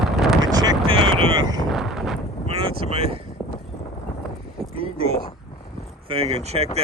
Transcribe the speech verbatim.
I checked out, uh, went onto my Google thing and checked